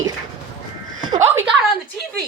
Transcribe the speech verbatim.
Oh, he got on the T V.